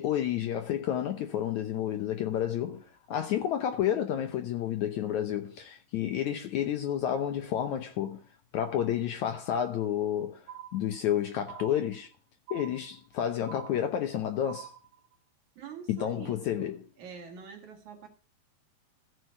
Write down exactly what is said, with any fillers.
origem africana, que foram desenvolvidos aqui no Brasil, assim como a capoeira também foi desenvolvida aqui no Brasil. E eles, eles usavam de forma, tipo, para poder disfarçar do, dos seus captores, eles faziam a capoeira parecer uma dança. Não só Então você isso. vê. É, não entra só pra